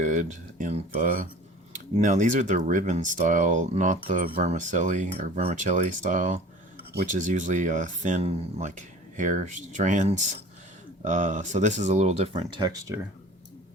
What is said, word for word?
good info. Now these are the ribbon style, not the vermicelli or vermicelli style, which is usually uh, thin like hair strands. Uh, so this is a little different texture.